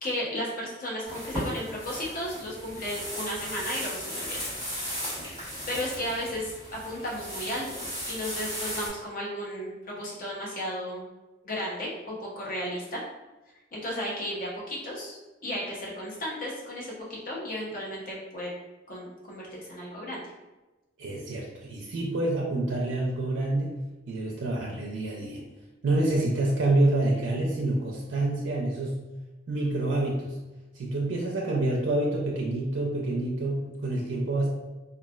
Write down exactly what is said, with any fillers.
que las personas como que se ponen propósitos, los cumplen una semana y luego se olvidan. Pero es que a veces apuntamos muy alto y nos, nos damos como algún propósito demasiado grande o poco realista. Entonces hay que ir de a poquitos y hay que ser constantes con ese poquito y eventualmente puede con, convertirse en algo grande. Es cierto, y sí puedes apuntarle a algo grande y debes trabajarle día a día. No necesitas cambios radicales, sino constancia en esos micro hábitos. Si tú empiezas a cambiar tu hábito pequeñito, pequeñito, con el tiempo vas